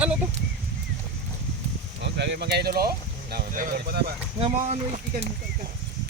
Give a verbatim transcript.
Ano to? Oh, dali mga idol oh. Na, mga idol. Nga mga ano ikan, ikan.